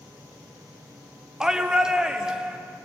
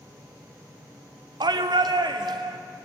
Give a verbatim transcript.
Are you ready?